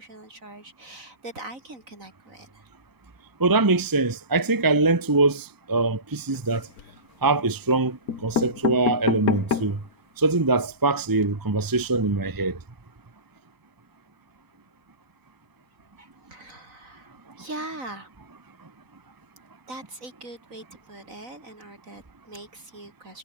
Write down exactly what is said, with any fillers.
emotional charge that I can connect with. Oh, that makes sense. I think I lean towards um, pieces that have a strong conceptual element too, something that sparks a conversation in my head. Yeah, that's a good way to put it, an art that makes you question